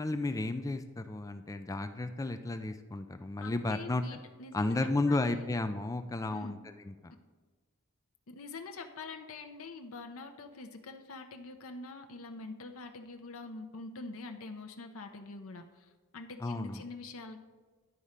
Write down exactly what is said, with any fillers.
మళ్ళీ మీరేం జేస్తారు? అంటే జాగ్రత్తలు ఎట్లా తీసుకుంటారు? మళ్ళీ అంటే బర్న్‌ఔట్ నేను నిజంగా అందరి ముందు చెప్పాలంటే అయిపోయామో ఒకలా హ్మ్. ఉంటదింకా. నిజంగా చెప్పాలంటే అండి, ఈ బర్న్‌ఔట్ ఫిజికల్ ఫ్యాటిగ్యూ కన్నా ఇలా మెంటల్ ఫ్యాటిగ్యూ గూడా ఉం ఉంటుంది. అంటే ఎమోషనల్ ఫ్యాటిగ్యూ గూడా. అంటే చిన్న అవును. చిన్న విషయాలకి